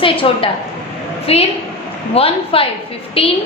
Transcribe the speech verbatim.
से छोटा, फिर वन फाइव फिफ्टीन